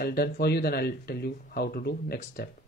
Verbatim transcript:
I'll done for you, then I'll tell you how to do next step.